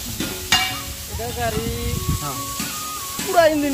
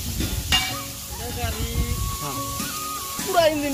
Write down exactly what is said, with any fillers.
Dari purai ini